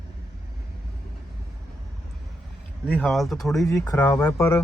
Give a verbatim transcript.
ਇਹਦੀ ਹਾਲਤ ਥੋੜੀ ਜਿਹੀ ਖਰਾਬ ਹੈ ਪਰ